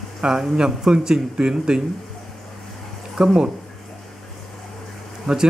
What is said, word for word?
à, nhầm phương trình tuyến tính cấp một. Nó chính